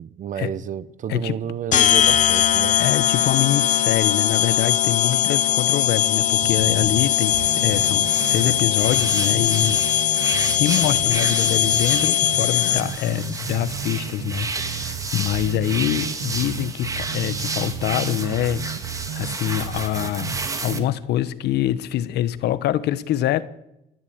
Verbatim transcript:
É, Mas eu- todo é tipo, mundo elogia bastante, né? é tipo uma minissérie, né? Na verdade tem muitas controvérsias, né? Porque ali tem, é, são seis episódios, né? E, e mostra, né, a vida deles dentro e fora da, é, das pistas, né? Mas aí dizem que, é, que faltaram, né? Assim, a- algumas coisas que eles, fiz, eles colocaram o que eles quiseram